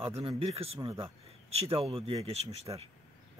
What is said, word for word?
adının bir kısmını da Çi davulu diye geçmişler.